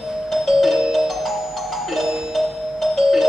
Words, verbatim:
(no speech)